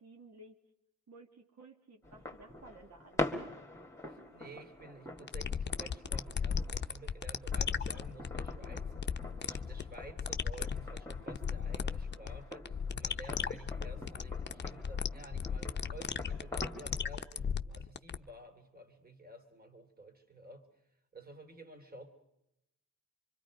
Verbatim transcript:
dienlich Multikulti Kalender an? Nee, ich bin, ich bin tatsächlich zweitsprachig gelernt und einfach der andere aus der Schweiz. Der Schweizer Deutsch ist halt schon fast eine eigene Sprache. Man lernt eigentlich erst, als ich ja nicht mal Deutsch gelernt habe. Als ich sieben war, habe ich, habe ich wirklich das erste Mal Hochdeutsch gehört. Das war für mich immer ein Schock.